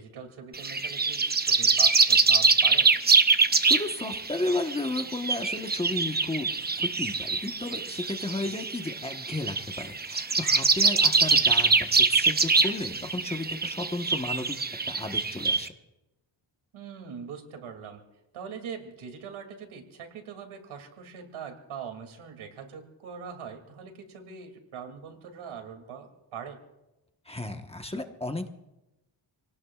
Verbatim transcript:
Digital ছবিতে মেশালে কি ছবির বাস্তব ভাব বাড়ে? শুধু সফটওয়্যারের মাধ্যমে করলে আসলে ছবি নিখুঁত হতেই পারে, কিন্তু তবে সেক্ষেত্রে হয়ে যায় কি যে একঘেয়ে লাগতে পারে। তো হাতে আর আঁকার দাগ বা টেক্সচার যোগ করলে তখন ছবিতে একটা স্বতন্ত্র মানবিক একটা আবেগ চলে আসে। হুম, বুঝতে পারলাম। তাহলে যে ডিজিটাল আর্টে যদি ইচ্ছাকৃতভাবে খসখসে দাগ বা অমিশ্রণ রেখা যোগ করা হয়, তাহলে কি ছবির প্রাণবন্তটা আরো বা- বাড়ে? হ্যাঁ, আসলে অনেক